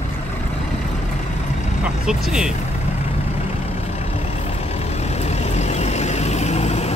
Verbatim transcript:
あ、そっちに